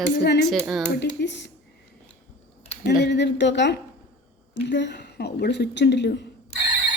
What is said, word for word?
Switch ഇവിടെ switch ഉണ്ടല്ലോ.